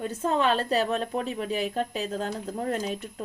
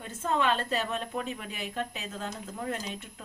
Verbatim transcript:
ഒരു സവാള ഇതേപോലെ പൊടി പൊടിയായി കട്ട് ചെയ്തതാണ്. ഇത് മുഴുവനായിട്ട് ഇട്ടു